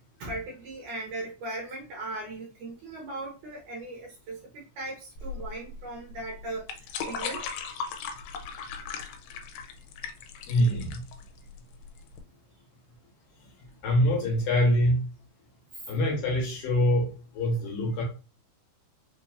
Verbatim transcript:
particularly and a requirement. Are you thinking about uh, any specific types to wine from that uh, region? Hmm. I'm not entirely I'm not entirely sure what the local